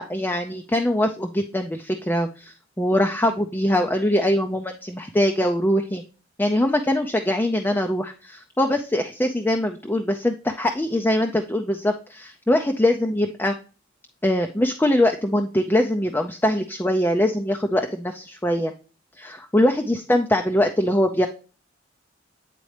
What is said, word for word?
يعني كانوا وافقوا جدًا بالفكرة ورحّبوا بيها وقالوا لي: "أيوه ماما أنتِ محتاجة وروحي." يعني هم كانوا مشجعينّي إن أنا أروح، هو بس إحساسي زي ما بتقول، بس أنت حقيقي زي ما أنت بتقول بالضبط، الواحد لازم يبقى آآ مش كل الوقت مُنتِج، لازم يبقى مستهلك شوية، لازم ياخد وقت لنفسه شوية، والواحد يستمتع بالوقت اللي هو بياخده.